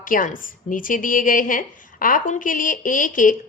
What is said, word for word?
वाक्यांश नीचे दिए गए हैं, आप उनके लिए एक एक